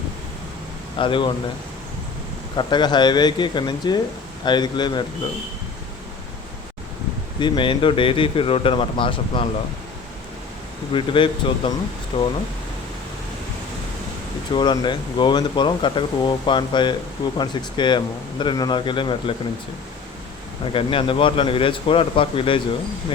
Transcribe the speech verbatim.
అదిగోండి కరెక్ట్గా హైవేకి ఇక్కడ నుంచి ఐదు కిలోమీటర్లు. ఇది మెయిన్ రోడ్, ఏటీపీ రోడ్ అనమాట మాస్టర్ ప్లాన్లో. ఇప్పుడు ఇటువైపు చూద్దాం స్టోను. ఇది చూడండి గోవిందపురం కరెక్ట్గా two point five two point six KM అంటే రెండున్నర కిలోమీటర్లు ఇక్కడ నుంచి. మనకి అన్నీ అందుబాటులో విలేజ్ కూడా అటుపక్క విలేజ్.